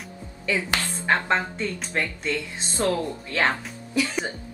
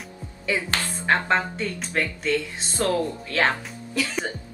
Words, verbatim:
it's apartheid back there. So yeah.